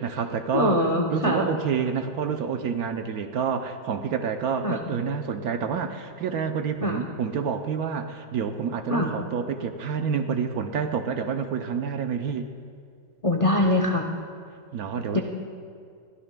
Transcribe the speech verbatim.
นะครับ แต่ก็อ๋อ ครู้สึ่กว่าโอะ เคนะครับ เพราะรู้สึกว่าโอเค งานอดิเรกก็ ของพี่กระแตก็ค่แบบ เอะ อ น่าสนใจ แต่ว่าพี่กระแตพอดีคผม ่ะ ผมจะบอกพี่ว่า เดี๋ยวผมอาจจะคต้่องขอะ ตัวไปเก็บผ้านิดหนึ่ง พอดีฝนใกล้ตกแล้ว เดี๋ยวไว้มาคุยครั้งหน้าได้ไหมพี่? โอ้ ได้เลยค่ะ เนาะ เดี๋ยวไเวด้ ็บ